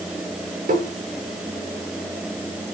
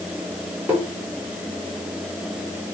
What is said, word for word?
(no speech)